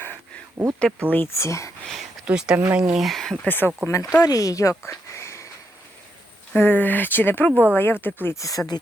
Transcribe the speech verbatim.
у теплиці. Хтось там мені писав коментарі, як, е, чи не пробувала я в теплиці садити.